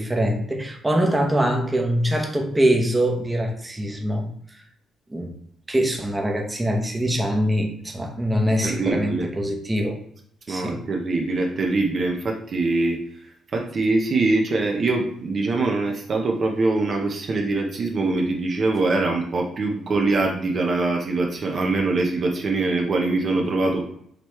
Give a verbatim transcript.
Differente, ho notato anche un certo peso di razzismo, mhmm, che su una ragazzina di sedici anni, insomma, non è sicuramente Terribile. positivo. No, è Sì. terribile, è terribile. Infatti, infatti sì, cioè io diciamo non è stato proprio una questione di razzismo, come ti dicevo, era un po' più goliardica la situazione, almeno le situazioni nelle quali mi sono trovato